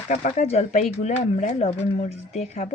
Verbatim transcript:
পাকা পাকা জলপাইগুলো আমরা লবণ মরিচ দিয়ে খাবো।